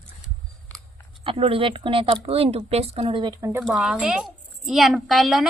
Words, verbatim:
అట్లా ఉడకబెట్టుకునేటప్పుడు ఇంత ఉప్పు వేసుకొని ఉడకబెట్టుకుంటే బాగుంటుంది. ఈ అనపకాయల్లోనే